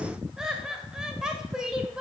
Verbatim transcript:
That's pretty